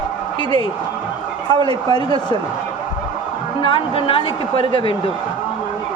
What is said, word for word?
இதை அவளை பருக சொல். நான்கு நாளைக்கு பருக வேண்டும்.